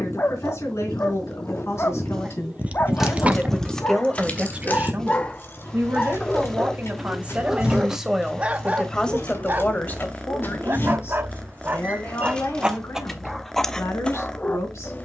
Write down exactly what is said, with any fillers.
The professor laid hold of the fossil skeleton and handled it with the skill of a dexterous showman. We were therefore walking upon sedimentary soil with deposits of the waters of former ages. There they all lay on the ground. Ladders, ropes,